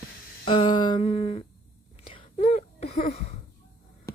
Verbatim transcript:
Euh... Non.